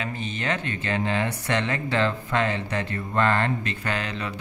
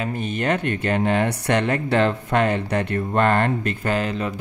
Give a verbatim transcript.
Here you can uh, select the file that you want, big file or